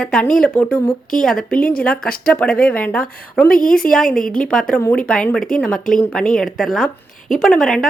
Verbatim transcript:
தண்ணியில் போட்டு முக்கி அதை பிழிஞ்சிலாம் கஷ்டப்படவே வேண்டாம். ரொம்ப ஈஸியாக இந்த இட்லி பாத்திரம் மூடி பயன்படுத்தி நம்ம க்ளீன் பண்ணி எடுத்துடலாம். இப்போ நம்ம ரெண்டாவது